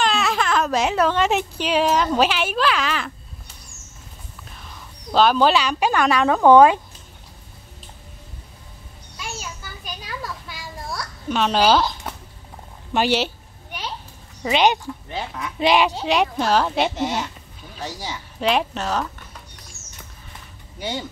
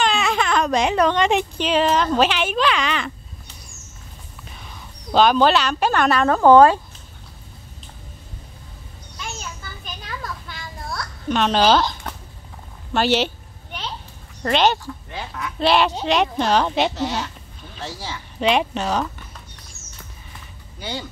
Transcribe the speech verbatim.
À, bể luôn á, thấy chưa? Muội hay quá à. Rồi muội làm cái màu nào nữa muội? Bây giờ con sẽ nói một màu nữa. Màu nữa? Màu gì? Red. Red. Red hả? Red, red nữa, red nữa. Red nữa. Nghiêm.